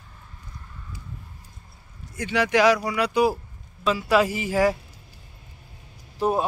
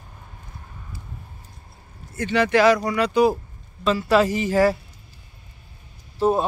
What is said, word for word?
इतना तैयार होना तो बनता ही है। तो